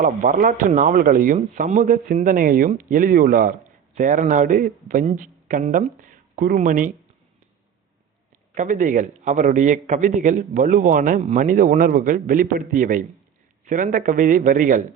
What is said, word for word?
பல வரலாற்று நாவல்களையும் சமூக சிந்தனையையும் எழுதியுள்ளார். சேரநாடு, வஞ்சிக்கண்டம், குறுமணி கவிதைகள். அவருடைய கவிதைகள் வலுவான மனித உணர்வுகள் வெளிப்படுத்தியவை. சிறந்த கவிதை வரிகள்.